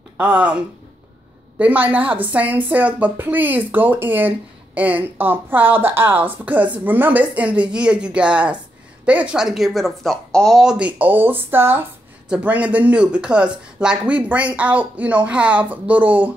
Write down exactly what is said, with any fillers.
Um, they might not have the same sales, but please go in and um, prowl the aisles, because remember, it's end of the year, you guys. They are trying to get rid of the, all the old stuff to bring in the new, because like we bring out, you know, have little